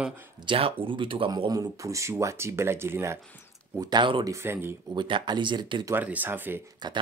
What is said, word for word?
ja olu bi to ka mɔgɔ minnu poursuivre waati bɛɛ lajɛlen na u taa yɔrɔ de filɛ nin ye u bɛ taa Algérie territoire de sanfɛ ka taa